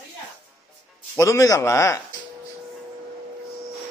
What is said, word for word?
我都没敢来。